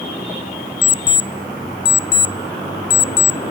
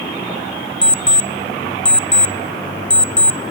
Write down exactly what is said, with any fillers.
(no speech)